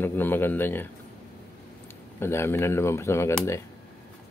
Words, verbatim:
Tunog na maganda niya. Madami nang lumabas na maganda eh.